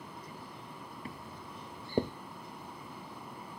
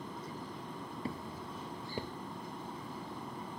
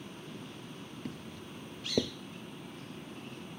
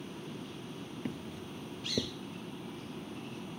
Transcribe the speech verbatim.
(no speech)